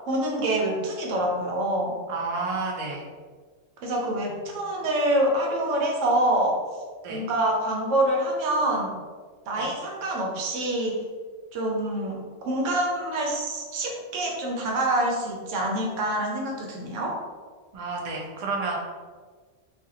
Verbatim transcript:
보는 게 웹툰이더라고요. 아, 네. 그래서 그 웹툰을 활용을 해서 네. 뭔가 광고를 하면 나이 상관없이 좀 공감할 수, 쉽게 좀 다가갈 수 있지 않을까라는 생각도 드네요. 아, 네. 그러면